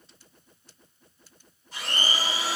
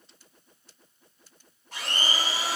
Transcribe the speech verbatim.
(no speech)